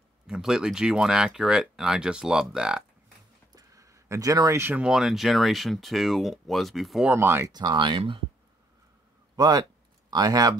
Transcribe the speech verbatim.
completely G one accurate, and I just love that. And Generation one and Generation two was before my time, but I have